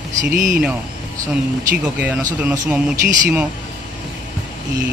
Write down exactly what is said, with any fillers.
Cirino, son chicos que a nosotros nos suman muchísimo y